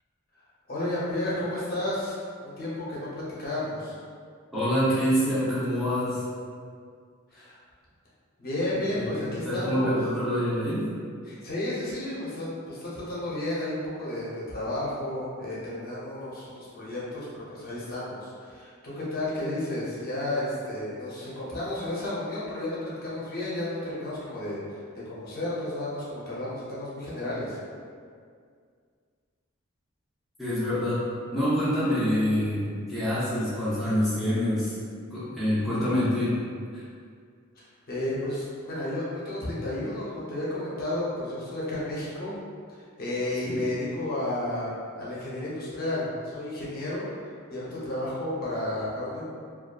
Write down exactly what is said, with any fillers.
Hola, Jean-Pierre, ¿cómo estás? Un tiempo que no platicábamos. Hola Cristian, ¿cómo vas? Bien, bien, pues ¿Qué, aquí qué tal? ¿Cómo te estamos. trata la vida? ¿Bien? Sí, sí, sí, me está, me está tratando bien, hay un poco de, de trabajo, eh, terminando unos, unos proyectos, pero pues ahí estamos. ¿Tú qué tal? ¿Qué dices? Ya este, nos encontramos en esa reunión, pero ya no platicamos bien, ya no terminamos como de, de conocernos, nada más como que hablamos de temas muy generales. Sí, es verdad. No, cuéntame, eh, ¿qué haces? ¿Cuántos años tienes? Cu- eh, cuéntame de ti. Eh, pues, mira, yo, yo tengo treinta y uno, como te había comentado, pues yo estoy acá en México. Eh, y me dedico a, a la ingeniería industrial. Soy ingeniero y ahorita trabajo para, para una